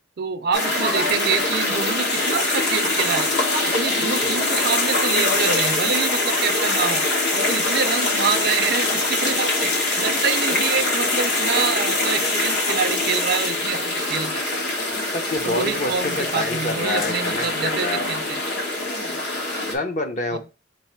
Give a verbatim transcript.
तो आप इसमें देखेंगे कि लोगों ने कितना अच्छा चेंज किया है, अपनी दोनों टीम को सामने से लीड कर रहे हैं, भले ही मतलब कैप्टन ना हो, लेकिन इतने रन मार रहे हैं जिसकी कोई लगता ही नहीं कि एक मतलब इतना इतना एक्सपीरियंस खिलाड़ी खेल रहा है, इतने अच्छे खेल बहुत अच्छे से कार्य कर रहा है, मतलब जैसे खेलते हैं रन बन रहे हो।